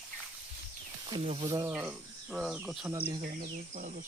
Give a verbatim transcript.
କନିଅର ପୁରା ପୁରା ଗଛ ନାଲି ହେଇଗଲାଣି, ପୁରା ଗଛ